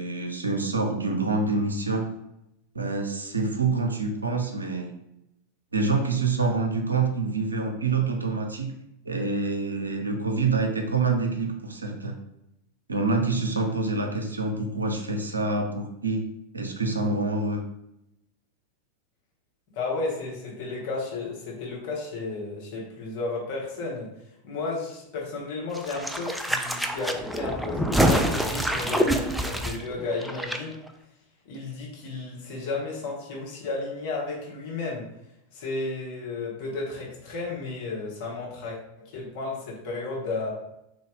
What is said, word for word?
c'est une sorte d'une grande démission. Heu, c'est fou quand tu y penses, mais des gens qui se sont rendus compte qu'ils vivaient en pilote automatique et le Covid a été comme un déclic pour certains. Il y en a qui se sont posé la question: «Pourquoi je fais ça? Pour qui? Est-ce que ça me rend heureux?» Ah ouais, c'est- c'était le cas chez, c'était le cas chez, chez plusieurs personnes. Moi, j- personnellement, j'ai un pote qui, qui a été un peu spécialisé sur le yoga. Imagine, il dit qu'il s'est jamais senti aussi aligné avec lui-même. C'est euh, peut-être extrême, mais euh, ça montre à quel point cette période a,